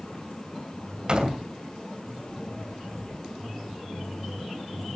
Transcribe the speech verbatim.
(no speech)